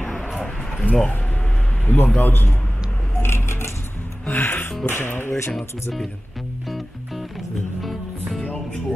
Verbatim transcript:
有没有？有没有很高级？唉，我想要，我也想要住这边。是，体验不错。